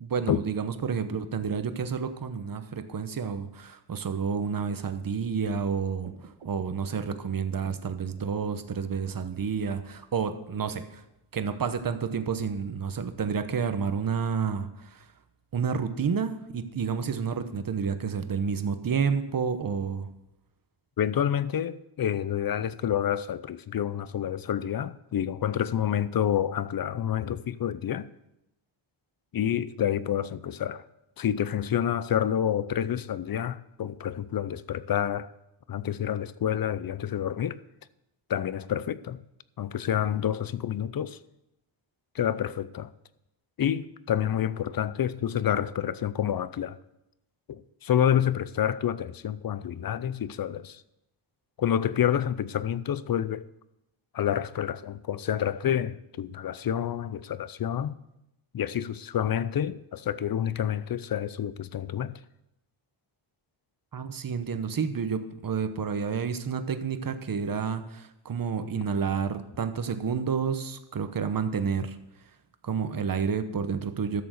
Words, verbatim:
Bueno, digamos, por ejemplo, ¿tendría yo que hacerlo con una frecuencia o, o solo una vez al día o, o no sé, recomiendas tal vez dos, tres veces al día o no sé, que no pase tanto tiempo sin no hacerlo? Tendría que armar una, una rutina y digamos si es una rutina tendría que ser del mismo tiempo o... Eventualmente, eh, lo ideal es que lo hagas al principio una sola vez al día y encuentres un momento anclado, un momento fijo del día y de ahí puedas empezar. Si te funciona hacerlo tres veces al día, como por ejemplo al despertar, antes de ir a la escuela y antes de dormir, también es perfecto. Aunque sean dos a cinco minutos, queda perfecto. Y también muy importante es que uses la respiración como ancla. Solo debes de prestar tu atención cuando inhales y exhalas. Cuando te pierdas en pensamientos, vuelve a la respiración. Concéntrate en tu inhalación y exhalación y así sucesivamente hasta que únicamente sea eso lo que está en tu mente. Ah, sí, entiendo. Sí, yo yo, eh, por ahí había visto una técnica que era como inhalar tantos segundos, creo que era mantener como el aire por dentro tuyo